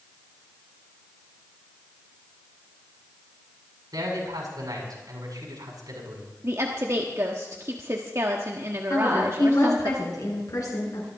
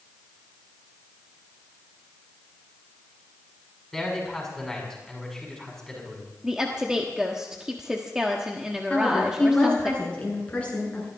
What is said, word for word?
The up-to-date ghost keeps his skeleton in a However, garage he or was someplace. present in person a